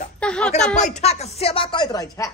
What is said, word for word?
Tahap. Kena pai thak ke seba kau itu aja.